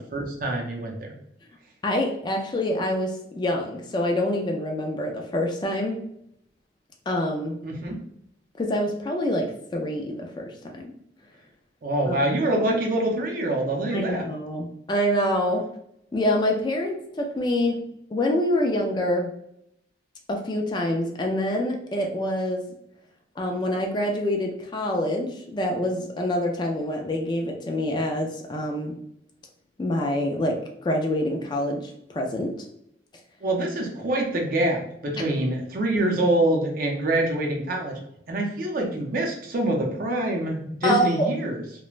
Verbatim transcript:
the first time you went there? I actually I was young, so I don't even remember the first time. Um, mm-hmm. Because I was probably like three the first time. Oh wow, um, you were a lucky little three-year-old. I'll tell you I that. Know. I know. Yeah, my parents took me when we were younger a few times, and then it was um, when I graduated college. That was another time we went. They gave it to me as um, my like graduating college present. Well, this is quite the gap between three years old and graduating college, and I feel like you missed some of the prime Disney oh. years.